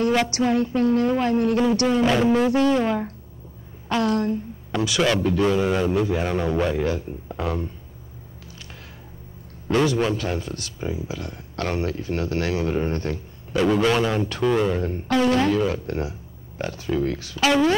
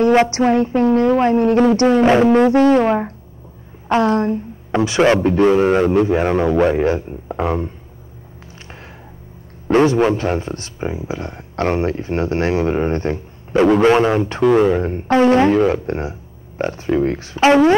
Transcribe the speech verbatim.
Are you up to anything new? I mean, are you going to be doing another uh, movie, or? Um, I'm sure I'll be doing another movie. I don't know what yet. Um, there was one planned for the spring, but I, I don't even know the name of it or anything. But we're going on tour in, oh, yeah? in Europe in a, about three weeks. Oh, yeah?